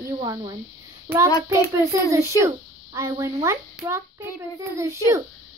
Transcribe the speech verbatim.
You won one. Rock, Rock paper, scissors, shoot. I win one. Rock, paper, scissors, shoot.